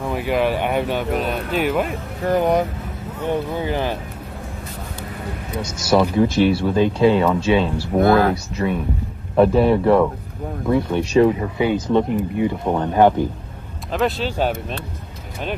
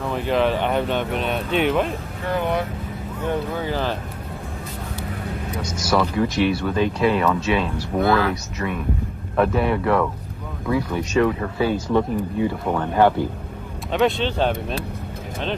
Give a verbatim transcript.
Oh my god, I have not been at. Dude, what? Come on. Yeah, I was working on it. Just saw Gucci's with A K on James Worley's dream a day ago. Briefly showed her face looking beautiful and happy. I bet she is happy, man. I know.